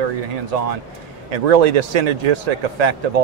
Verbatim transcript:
area hands-on, and really the synergistic effect of all